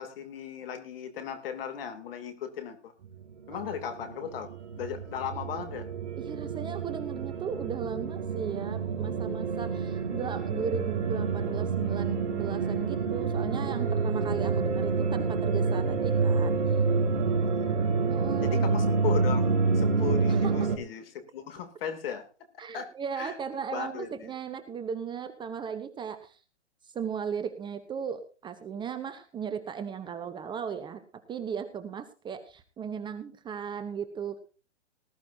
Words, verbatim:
Pas ini lagi tenar-tenarnya mulai ngikutin aku. Memang dari kapan? Kamu tahu? Udah, udah lama banget ya? Iya, rasanya aku dengernya tuh udah lama sih ya. Masa-masa dua ribu delapan belas sembilan belasan gitu. Soalnya yang pertama kali aku denger itu Tanpa Tergesa tadi kan. Jadi kamu sepuh dong. Sepuh di musik. Sepuh fans ya? Iya, karena emang Bagus musiknya ya. enak didengar. Tambah lagi kayak semua liriknya itu aslinya mah nyeritain yang galau-galau ya, tapi dia kemas kayak menyenangkan gitu.